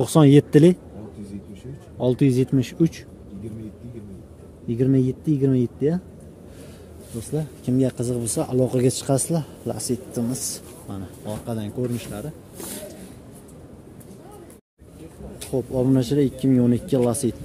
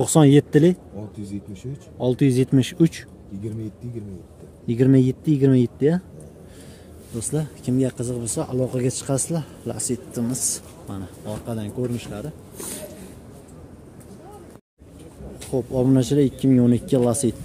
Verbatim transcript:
to'qson yettilik olti yuz yetmish uch yigirma yetti yigirma yetti ya. Do'stlar, kimga qiziq bo'lsa aloqaga chiqasizlar. Lasettimiz mana orqadan ko'rinishlari. Xo'p, obunachilar ikki ming o'n ikki Lasetti